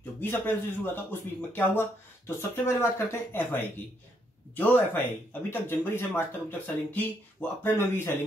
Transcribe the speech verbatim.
जो बीस अप्रैल से शुरू हुआ था उस वीक में क्या हुआ। तो सबसे पहले बात करते हैं एफ आई की। जो एफ आई अभी तक जनवरी से मार्च तक अभी तक सेलिंग थी वो अप्रैल में भी सेलिंग